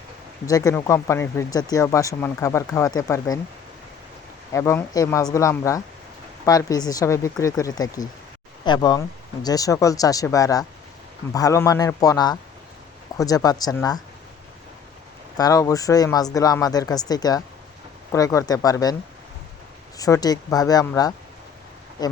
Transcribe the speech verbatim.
যে কোনো কোম্পানির ফিড জাতীয় বাসমান খাবার খাওয়াতে পারবেন এবং এই মাছগুলো আমরা পার পিস হিসাবে বিক্রি করে থাকি। এবং যে সকল চাষি ভাইরা ভালো মানের পোনা খুঁজে পাচ্ছেন না তারা অবশ্যই এই মাছগুলো আমাদের কাছ থেকে ক্রয় করতে পারবেন। সঠিকভাবে আমরা